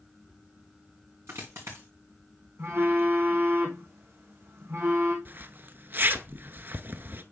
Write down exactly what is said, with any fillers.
(no speech)